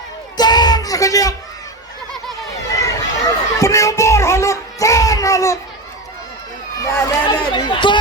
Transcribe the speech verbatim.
Kon sakasiap. Peniubur halut kon halut.